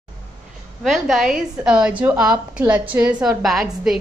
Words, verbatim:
well guys, जो आप clutches और बैग्स देख